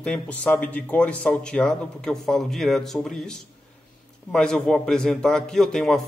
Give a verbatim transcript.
tempo sabe de cor e salteado, porque eu falo direto sobre isso. Mas eu vou apresentar aqui, eu tenho uma